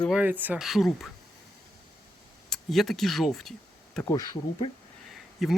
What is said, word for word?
Називається шуруп. Є такі жовті також шурупи.